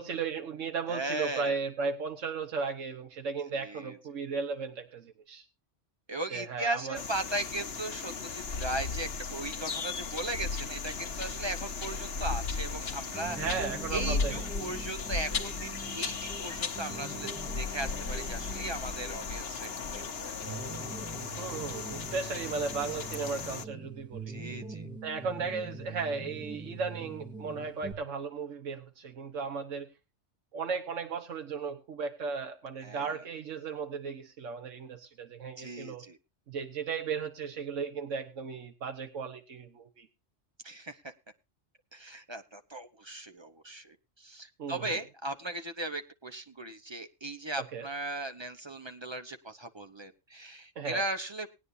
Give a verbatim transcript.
ছিল এ উনি এটা বলছিল হ্যাঁ। প্রায়, প্রায় পঞ্চাশ বছর আগে এবং সেটা কিন্তু জি, এখনো জি। খুবই রেলেভেন্ট একটা জিনিস। এবং যে হ্যাঁ, আমার ইতিহাসের পাতায় কিন্তু সত্যজিৎ রায় যে একটা ওই কথাটা যে বলে গেছেন এটা কিন্তু আসলে এখন পর্যন্ত আছে এবং আমরা হ্যাঁ, এখনো এই বলে। যুগ পর্যন্ত এখন দিন এই দিন পর্যন্ত আমরা আসলে দেখে আসতে পারি যে আসলেই আমাদের অডিয়েন্সরা একটু দেখছে। হুম, হুম। স্পেশালি মানে বাংলা সিনেমার কালচার যদি বলি। জি, জি। এখন দেখা গেছে হ্যাঁ, এই ইদানিং মনে হয় কয়েকটা ভালো মুভি বের হচ্ছে। কিন্তু আমাদের অনেক, অনেক বছরের জন্য খুব একটা মানে ডার্ক হ্যাঁ। এজেস এর মধ্যে দিয়ে গেছিল আমাদের ইন্ডাস্ট্রিটা। যেখানে জি, গেছিল জি। যে যেটাই বের হচ্ছে সেগুলোই কিন্তু একদমই বাজে কোয়ালিটির মুভি। না, তা তো অবশ্যই, অবশ্যই। হুম, তবে হুম। আপনাকে যদি আমি একটা কোয়েশ্চেন করি যে এই যে ওকে। আপনারা নেলসন ম্যান্ডেলার যে কথা বললেন, হ্যাঁ। এরা আসলে